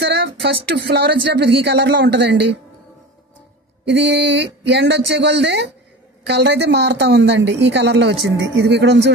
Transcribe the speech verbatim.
సరే first flower వచ్చినప్పుడు ఈ కలర్లో ఉంటుందండి. ఇది ఎండ వచ్చే కొలదే కలర్ అయితే మారుతూ ఉందండి. ఈ కలర్లో వచ్చింది. ఇది ఇక్కడ